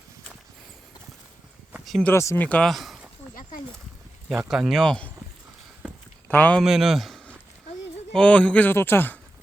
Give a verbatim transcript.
힘들었습니까? 어, 약간요. 약간요? 다음에는 어 휴게소 도착.